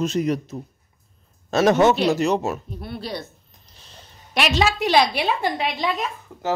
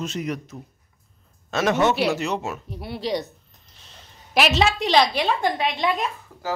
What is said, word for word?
ઘૂસી ગયો તું અને હક નથી હો પણ હું કેસ ટાઈટ લાગતી લાગે લા તને ટાઈટ લાગે